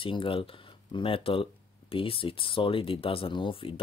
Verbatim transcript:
single metal piece. It's solid, it doesn't move, it